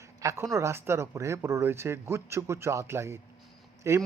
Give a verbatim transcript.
এখনও রাস্তার ওপরে পড়ে রয়েছে গুচ্ছ গুচ্ছ আতলা ইট। এই